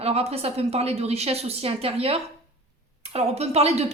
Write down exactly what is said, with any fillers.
Alors après, ça peut me parler de richesse aussi intérieure. Alors on peut me parler de